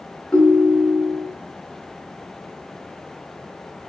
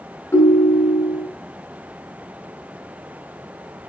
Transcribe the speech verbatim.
(no speech)